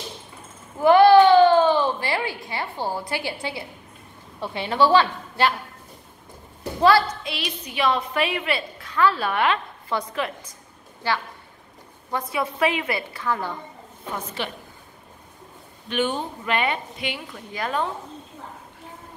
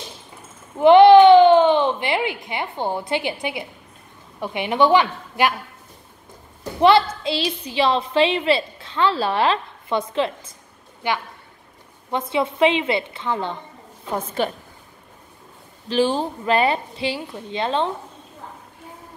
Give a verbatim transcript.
Whoa, very careful. Take it, take it. Okay, number one. Gạo. What is your favorite color for skirt? Gạo. What's your favorite color for skirt? Blue, red, pink, yellow?